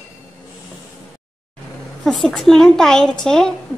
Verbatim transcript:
இப்போ six minute ஆயிடுச்சு.